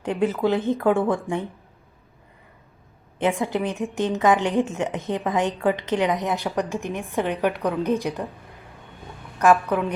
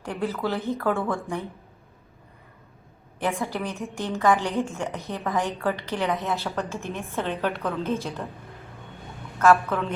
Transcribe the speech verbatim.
ते बिलकुलही कडू होत नाही. यासाठी मी इथे तीन कारले घेतले. हे पहा, एक कट केलेला आहे. अशा पद्धतीने सगळे कट करून घ्यायचे, तर काप करून